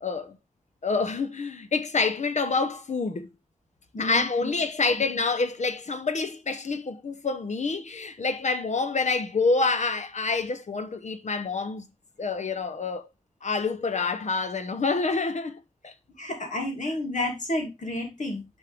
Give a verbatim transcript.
uh, uh, excitement about food. I'm only excited now if like somebody is specially cooking for me, like my mom. When I go, I I, I just want to eat my mom's, uh, you know, uh, aloo parathas and all. I think that's a great thing.